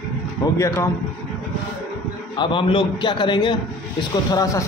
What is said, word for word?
हो गया काम। अब हम लोग क्या करेंगे, इसको थोड़ा सा